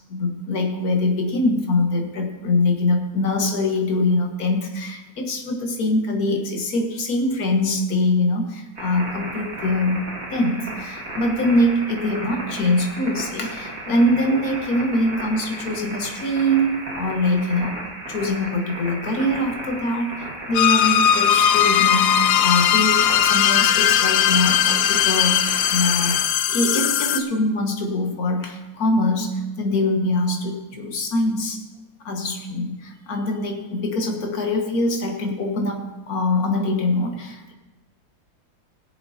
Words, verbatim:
like where they begin from the prep- like you know nursery to you know tenth. It's with the same colleagues, it's same, same friends. They you know uh, complete their tenth, but then like if they have not changed schools, see. And then like you know when it comes to choosing a stream or like you know choosing a particular career after that, they are being forced to you know uh, be sometimes it's like you know if a uh, if, if a student wants to go for commerce, then they will be asked to choose science as a stream. And then they, because of the career fields that can open up uh, on a later note,